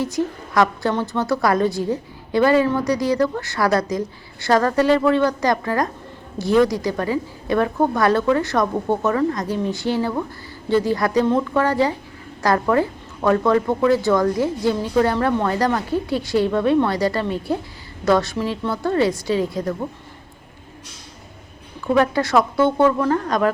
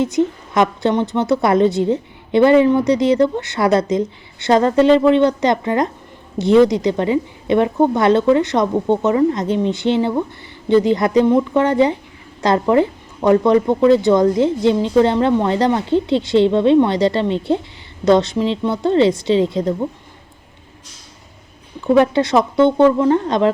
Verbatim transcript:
দিয়েছি হাফ চামচ মতো কালো জিরে। এবার এর মধ্যে দিয়ে দেবো সাদা তেল। সাদা তেলের পরিবর্তে আপনারা ঘিও দিতে পারেন। এবার খুব ভালো করে সব উপকরণ আগে মিশিয়ে নেব। যদি হাতে মুঠ করা যায় তারপরে অল্প অল্প করে জল দিয়ে যেমনি করে আমরা ময়দা মাখি ঠিক সেইভাবেই ময়দাটা মেখে দশ মিনিট মতো রেস্টে রেখে দেবো। খুব একটা শক্তও করব না, আবার